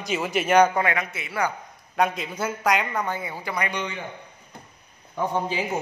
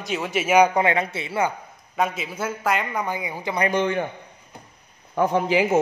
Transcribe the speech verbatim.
chịu anh chị nha. Con này đăng kiểm nè, đăng kiểm tháng tám năm hai nghìn không trăm hai mươi nè. Đó, phong dáng của